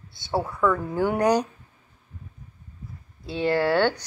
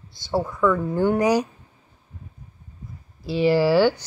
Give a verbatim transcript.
So her new name is